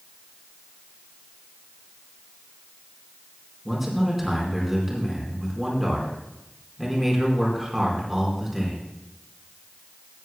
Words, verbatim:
Once upon a time there lived a man with one daughter, and he made her work hard all the day.